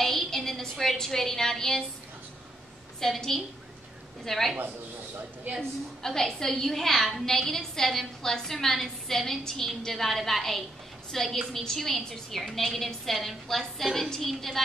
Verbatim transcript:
eight, and then the square root of two eighty-nine is seventeen. Is that right? Yes. Okay, so you have negative seven plus or minus seventeen divided by eight. So that gives me two answers here. Negative seven plus seventeen divided